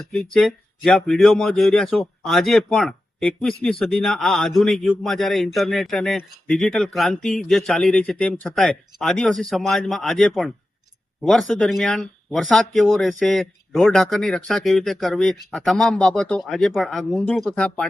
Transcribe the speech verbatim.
તકલીફ છે. જે આપ વિડીયોમાં જોઈ રહ્યા છો, આજે પણ એકવીસમી સદીના આ આધુનિક યુગમાં જયારે ઇન્ટરનેટ અને ડિજિટલ ક્રાંતિ જે ચાલી રહી છે, તેમ છતાંય આદિવાસી સમાજમાં આજે પણ વર્ષ દરમિયાન વરસાદ કેવો રહેશે, ઢોર ઢાકરની રક્ષા કેવી રીતે કરવી, આ તમામ બાબતો આજે પણ આ ગુંદળુ તથા